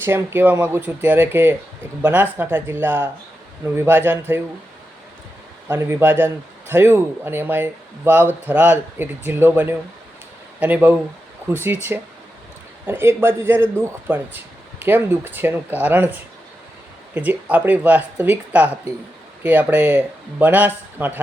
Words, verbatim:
એમ કહેવા માગું છું ત્યારે કે એક બનાસકાંઠા જિલ્લાનું વિભાજન થયું અને વિભાજન થયું અને એમાં વાવ થરાદ એક જિલ્લો બન્યો અને બહુ ખુશી છે અને એક બાજુ જ્યારે દુઃખ પણ છે. કેમ દુઃખ છે? એનું કારણ છે કે જે આપણી વાસ્તવિકતા હતી કે આપણે બનાસકાંઠા